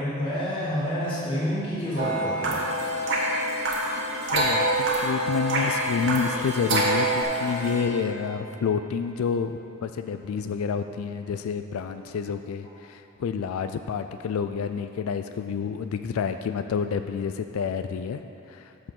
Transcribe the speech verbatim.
मैं स्क्रीनिंग की की बात कर रहा हूँ। ट्रीटमेंट में स्क्रीनिंग इसलिए ज़रूरी है क्योंकि ये फ्लोटिंग जो ऊपर से डेब्रीज वगैरह होती हैं, जैसे ब्रांचेस हो गए, कोई लार्ज पार्टिकल हो गया, नेकेड आइज़ को व्यू दिख रहा है कि मतलब वो डेब्रीज जैसे तैर रही है,